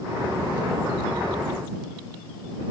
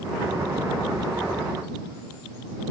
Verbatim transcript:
(no speech)